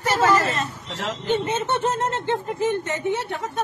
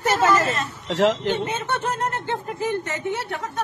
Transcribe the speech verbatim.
अच्छा, मेरे को जो इन्होंने गिफ्ट दे दिए जबरदस्त